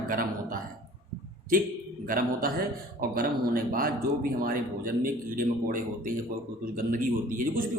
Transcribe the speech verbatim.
गर्म होता है, ठीक, गर्म होता है। और गर्म होने के बाद जो भी हमारे भोजन में कीड़े मकोड़े होते हैं, कोई कुछ गंदगी होती है, जो कुछ भी